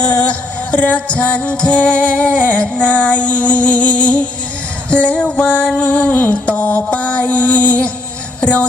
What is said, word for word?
รักฉันแค่ไหนแล้ววันต่อไปเรา